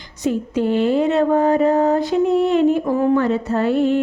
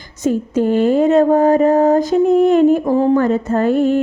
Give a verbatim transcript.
સિત્તેર વર્ષની એની ઉંમર થઈ